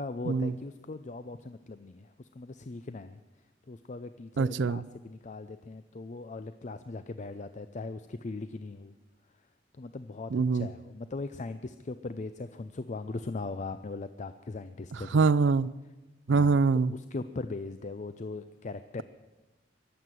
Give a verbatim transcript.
वो होता है कि उसको जॉब ऑप्शन मतलब नहीं है, उसको मतलब सीखना है, तो उसको अगर टीचर अच्छा क्लास से भी निकाल देते हैं तो वो अलग क्लास में जाके बैठ जाता है, चाहे उसकी फील्ड की नहीं हो। तो मतलब बहुत अच्छा है वो, मतलब वो एक साइंटिस्ट के ऊपर बेस्ड है। फुनसुक वांगडू सुना होगा आपने, वो लद्दाख के साइंटिस्ट है। हाँ हाँ हाँ हाँ, तो हाँ उसके ऊपर बेस्ड है वो जो कैरेक्टर